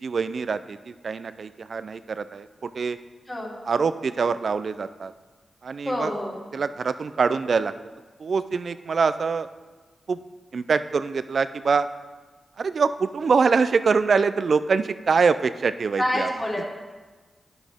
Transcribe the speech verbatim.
ती वहिनी राहते, ती काही ना काही की हा नाही करत आहे, खोटे हो. आरोप त्याच्यावर लावले जातात आणि हो, मग हो. त्याला घरातून काढून द्यायला लागतं. तर तो सीन एक मला असा खूप इम्पॅक्ट करून घेतला, की बा अरे जेव्हा कुटुंबवाले असे करून राहिले, तर लोकांची काय अपेक्षा ठेवायची कायच आपण? बोलत.